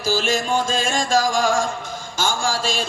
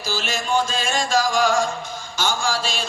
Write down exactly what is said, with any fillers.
তোলে মোদের দাওয়াত আমাদের